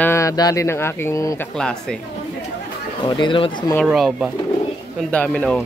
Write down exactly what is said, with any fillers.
Dali ng aking kaklase. O, dito naman ito sa mga robot. Ang dami na, oh.